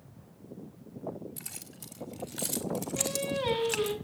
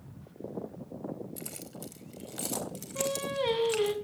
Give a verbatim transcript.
(no speech)